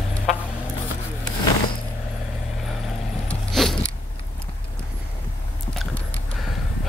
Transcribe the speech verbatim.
(no speech)